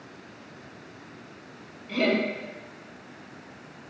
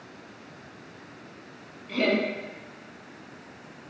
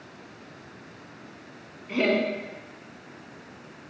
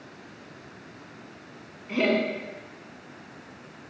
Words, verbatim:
(no speech)